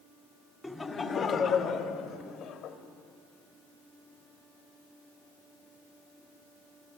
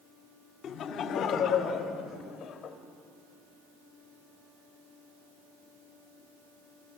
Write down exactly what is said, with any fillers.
(no speech)